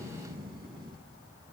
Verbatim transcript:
(no speech)